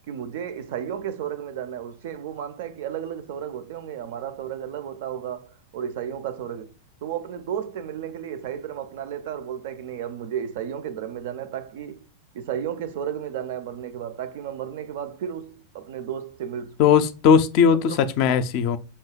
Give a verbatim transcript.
कि मुझे ईसाइयों के स्वर्ग में जाना है, उससे वो मानता है कि अलग अलग स्वर्ग होते होंगे, हमारा स्वर्ग अलग होता होगा और ईसाइयों का स्वर्ग। तो वो अपने दोस्त से मिलने के लिए ईसाई धर्म अपना लेता है और बोलता है कि नहीं अब मुझे ईसाइयों के धर्म में जाना है, ताकि ईसाइयों के स्वर्ग में जाना है मरने के बाद, ताकि मैं मरने के बाद फिर उस अपने दोस्त से मिल सकूं। दोस्त दोस्ती हो तो सच में ऐसी हो।